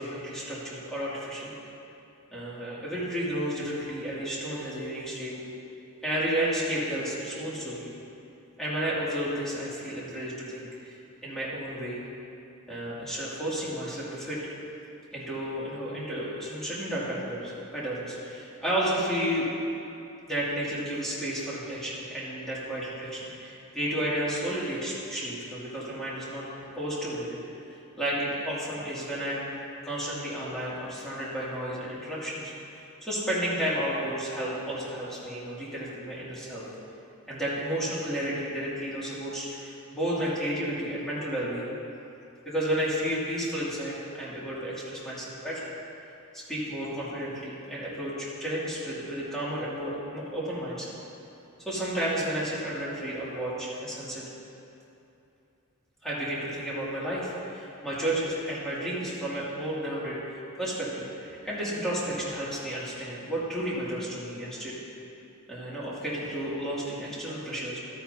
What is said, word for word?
structure or artificial. Uh, every tree grows differently, every stone has a unique shape, and every landscape tells its own story. And when I observe this, I feel encouraged to think in my own way, uh, instead of forcing myself to fit into you know, into certain patterns. patterns. I also feel that nature gives space for reflection, and that quiet reflection creative ideas slowly takes shape, you know, because my mind is not opposed to it. Like it often is when I'm constantly online or surrounded by noise and interruptions. So spending time outdoors help also helps me you know, reconnect with my inner self, and that emotional clarity directly you know, supports both my creativity and mental well-being. Because when I feel peaceful inside, I'm able to express myself better, speak more confidently, and approach challenges with, with a calmer and more more open mindset. So sometimes when I sit under a tree or watch a sunset, I begin to think about my life, my choices, and my dreams from a more grounded perspective. And this introspection helps me understand what truly matters to me instead uh, you know, of getting too lost in external pressures.